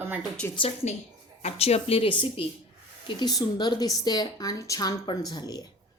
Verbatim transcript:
टोमॅटोची चटणी. आजची आपली रेसिपी किती सुंदर दिसते आणि छान पण झाली आहे.